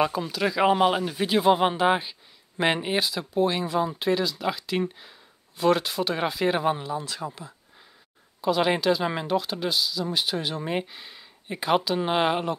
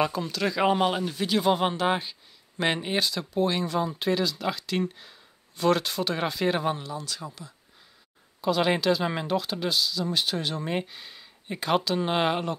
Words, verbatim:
Welkom terug allemaal in de video van vandaag. Mijn eerste poging van tweeduizend achttien voor het fotograferen van landschappen. Ik was alleen thuis met mijn dochter, dus ze moest sowieso mee. Ik had een uh,